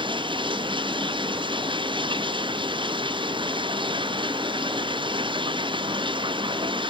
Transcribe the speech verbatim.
(no speech)